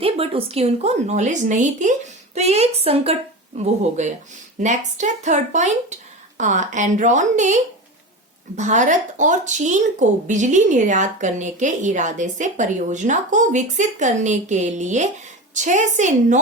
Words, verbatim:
थे बट उसकी उनको नॉलेज नहीं थी, तो ये एक संकट वो हो गया। नेक्स्ट है थर्ड पॉइंट, एनरॉन ने भारत और चीन को बिजली निर्यात करने के इरादे से परियोजना को विकसित करने के लिए छह से नौ